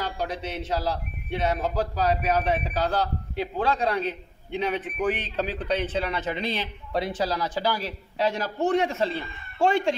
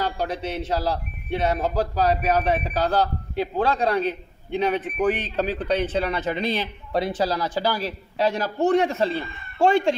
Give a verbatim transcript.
ਤੁਹਾਡੇ ਤੇ ਇਨਸ਼ਾਅੱਲਾ ਜਿਹੜਾ ਮੁਹੱਬਤ ਪਿਆਰ ਦਾ ਤਕਾਜ਼ਾ ਇਹ ਪੂਰਾ ਕਰਾਂਗੇ, ਜਿਨ੍ਹਾਂ ਵਿੱਚ ਕੋਈ ਕਮੀ ਕੁਤਾਹੀ ਇਨਸ਼ਾਅੱਲਾ ਨਾ ਛੱਡਣੀ ਹੈ, ਪਰ ਇਨਸ਼ਾਅੱਲਾ ਨਾ ਛੱਡਾਂਗੇ। ਇਹ ਜਨਾਬ ਪੂਰੀਆਂ ਤਸੱਲੀਆਂ, ਕੋਈ